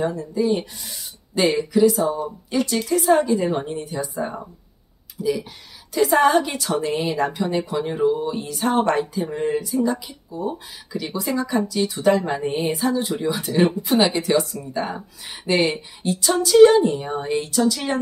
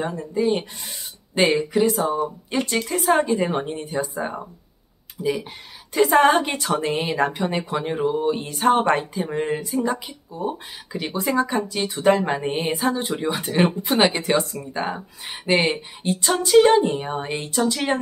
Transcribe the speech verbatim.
되었는데, 네, 그래서 일찍 퇴사하게 된 원인이 되었어요. 네, 퇴사하기 전에 남편의 권유로 이 사업 아이템을 생각했고, 그리고 생각한 지 두 달 만에 산후조리원을 오픈하게 되었습니다. 네, 이천칠 년이에요. 예, 이천칠 년